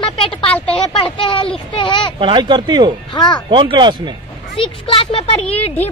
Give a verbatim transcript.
अपना पेट पालते हैं, पढ़ते हैं, लिखते हैं। पढ़ाई करती हो? हाँ। कौन क्लास में? सिक्स क्लास में पढ़ी।